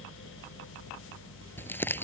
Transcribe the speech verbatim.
(no speech)